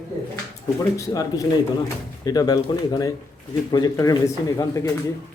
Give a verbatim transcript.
উপরে আর কিছু নেই তো না, এটা ব্যালকনি। এখানে যে প্রজেক্টরের মেশিন, এখান থেকে এই যে